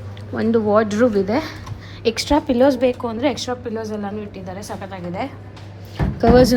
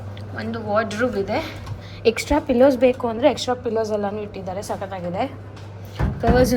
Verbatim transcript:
ಒಂದು ವಾರ್ಡ್ರೂಬ್ ಇದೆ. Extra pillows ಬೇಕು ಅಂದರೆ ಎಕ್ಸ್ಟ್ರಾ ಪಿಲ್ಲೋಸ್ ಎಲ್ಲನೂ ಇಟ್ಟಿದ್ದಾರೆ, ಸಖತ್ತಾಗಿದೆ. ಕವರ್ಸ್